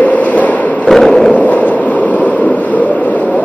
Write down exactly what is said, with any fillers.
(no speech)